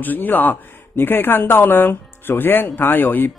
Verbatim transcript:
之一了啊。你可以看到呢，首先它有一